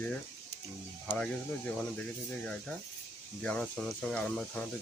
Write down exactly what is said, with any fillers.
যে ভাড়া গেছিলো, যে ওখানে দেখেছে যে গাড়িটা, দিয়ে আমরা সঙ্গে সঙ্গে আরামবাগ থানাতে